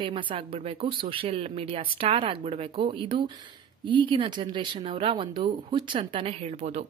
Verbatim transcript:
Famous ಆಗ್ಬಿಡ್ಬೇಕು, social media star ಆಗ್ಬಿಡ್ಬೇಕು. ಇದು ಈಗಿನ generation ಅವರ ಒಂದು ಹುಚ್ಚು ಅಂತಾನೆ ಹೇಳ್ಬೋದು.